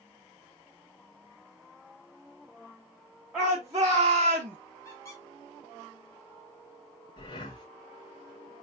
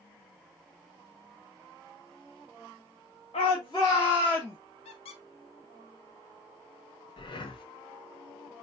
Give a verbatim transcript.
Anfahren!